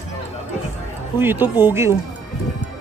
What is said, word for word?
Uy, ito pogi oh.